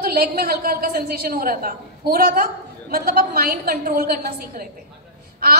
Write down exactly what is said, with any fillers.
तो लेग में हल्का हल्का सेंसेशन हो रहा था हो रहा था मतलब आप माइंड कंट्रोल करना सीख रहे थे।